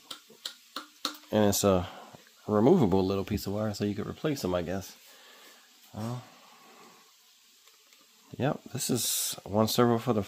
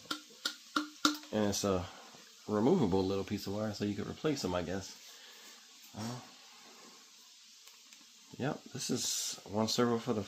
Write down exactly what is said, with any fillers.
And it's a removable little piece of wire, so you could replace them, I guess. Uh, yep, this is one servo for the